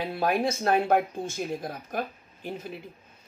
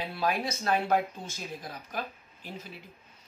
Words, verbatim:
And minus nine by two से लेकर आपका इन्फिनिटी।